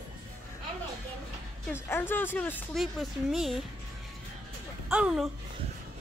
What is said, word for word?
I'm Megan. Because Enzo is going to sleep with me. I don't know.